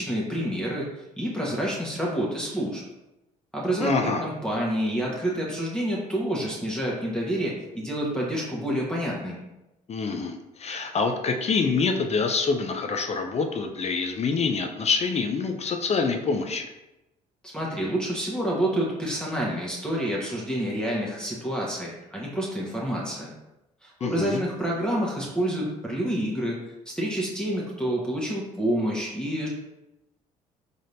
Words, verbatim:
личные примеры и прозрачность работы служб. Образовательные Ага. кампании и открытые обсуждения тоже снижают недоверие и делают поддержку более понятной. Мгм. А вот какие методы особенно хорошо работают для изменения отношений, ну, к социальной помощи? Смотри, лучше всего работают персональные истории и обсуждения реальных ситуаций, а не просто информация. В Мгм. образовательных программах используют ролевые игры, встречи с теми, кто получил помощь, и